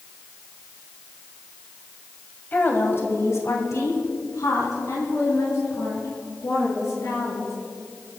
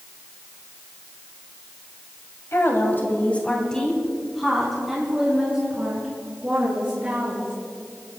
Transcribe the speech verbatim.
Parallel to these are deep, hot, and for the most part, waterless valleys.